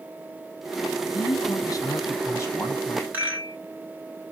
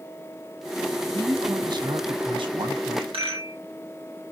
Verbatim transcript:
Three points not because one point